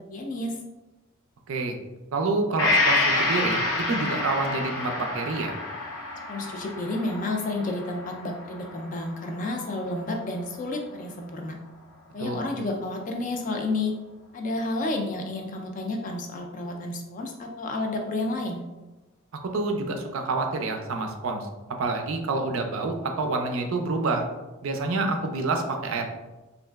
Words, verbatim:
higienis. Oke, lalu kalau sedang cuci piring, itu juga rawan jadi tempat bakteri ya? Spons cuci piring memang sering jadi tempat bakteri berkembang karena selalu lembab dan sulit kering sempurna. Banyak orang Betul. juga khawatir nih soal ini. Ada hal lain yang ingin kamu tanyakan soal perawatan spons atau alat dapur yang lain? Aku tuh juga suka khawatir ya sama spons, apalagi kalau udah bau atau warnanya itu berubah. Biasanya aku bilas pakai air.